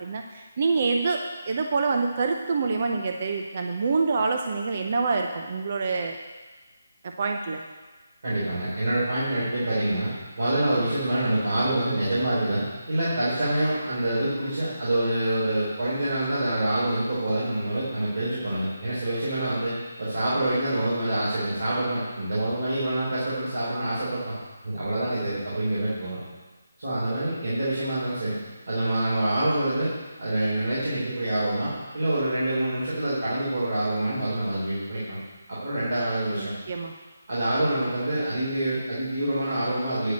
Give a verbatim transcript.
அப்படின்னா நீங்கள் எது எது போல் வந்து கருத்து மூலிமா நீங்கள் தெரி அந்த மூன்று ஆலோசனைகள் என்னவா இருக்கும் உங்களோட பாயிண்டில்? கண்டிப்பாங்க. என்னோட பாயிண்ட் எப்படி பார்த்தீங்கன்னா, முதல்ல நான் ஒரு விஷயம் மேல எனக்கு ஆர்வம் வந்து நிஜமா இருக்குதா? இல்ல தற்சமயம் அந்த இது புடிச்சா அது ஒரு ஒரு குறைந்த நாள் தான் அதோட ஆர்வம் இருக்க போதான்னு நம்ம நம்ம தெரிஞ்சுக்கணுங்க. ஏன்னா சில விஷயங்கள்லாம் வந்து ஒரு சாப்பிட வரைக்கும் தான் அந்த உணவு மேல ஆசை இருக்கு. சாப்பிடணும் இந்த உணவு மேல இவ்வளோ நாள் கஷ்டப்பட்டு சாப்பிடணும்னு ஆசைப்பட்டோம். அவ்வளோதான் இது அப்படிங்கிற மாரி தோணும். ஸோ அந்த மாரி எந்த விஷயமா இருந்தாலும் சரி, அது நம்ம நம்ம ஆர்வம் இருக்குது, அதில நிலைச்சு நிற்கக்கூடிய ஆர்வமா? இல்ல ஒரு ரெண்டு, மூணு நிமிஷத்துல அது கடந்து போற ஆர்வமான்னு முதல்ல நம்ம அது பண்ணிக்கணும். அப்புறம் ரெண்டாவது விஷயம். முக்கியமா. அது ஆர்வம் நமக்கு வந்து அதிக அதி தீவிரமான ஆர்வமா அது